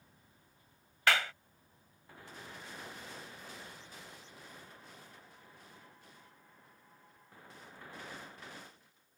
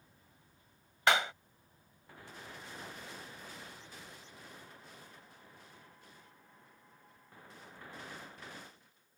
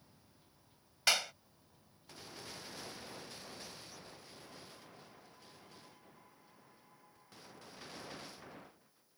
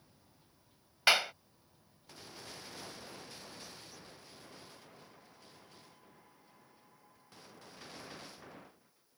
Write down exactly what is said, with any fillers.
(no speech)